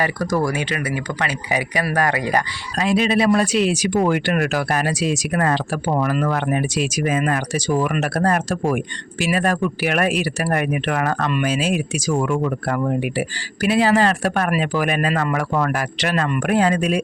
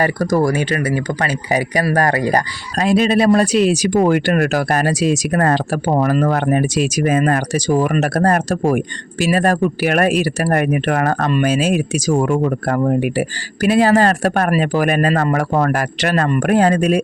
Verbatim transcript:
എല്ലാവർക്കും തോന്നിയിട്ടുണ്ട്. ഇനിയിപ്പോൾ പണിക്കാർക്ക് എന്താ അറിയില്ല. അതിൻ്റെ ഇടയിൽ നമ്മളെ ചേച്ചി പോയിട്ടുണ്ട് കേട്ടോ. കാരണം ചേച്ചിക്ക് നേരത്തെ പോകണം എന്ന് പറഞ്ഞിട്ട് ചേച്ചി വേഗം നേരത്തെ ചോറുണ്ടൊക്കെ നേരത്തെ പോയി. പിന്നെ അതാ കുട്ടികളെ ഇരുത്തം കഴിഞ്ഞിട്ട് വേണം അമ്മേനെ ഇരുത്തി ചോറ് കൊടുക്കാൻ വേണ്ടിയിട്ട്. പിന്നെ ഞാൻ നേരത്തെ പറഞ്ഞ പോലെ തന്നെ നമ്മളെ കോൺടാക്ടർ നമ്പർ ഞാനിതിൽ